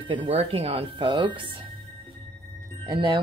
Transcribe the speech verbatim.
been working on, folks. And then